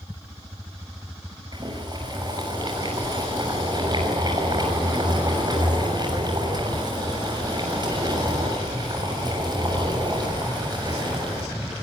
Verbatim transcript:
(no speech)